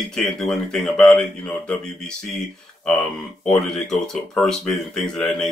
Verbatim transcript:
He can't do anything about it. You know, W B C um, ordered it go to a purse bid and things of that nature.